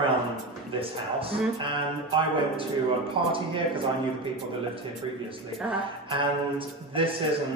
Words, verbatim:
around this house, mm-hmm. and I went to a party here because I knew the people that lived here previously, uh-huh. and this isn't